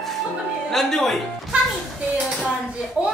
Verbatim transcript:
なんでもいい。神っていう漢字。